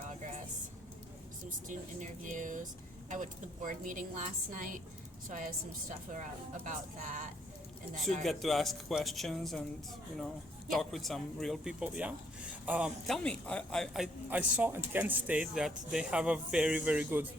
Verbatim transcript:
progress, some student interviews. I went to the board meeting last night, so I have some stuff around about that. And then so you our, get to ask questions and, you know, talk yeah. with some real people, yeah? Um, tell me, I, I, I saw at Kent State that they have a very, very good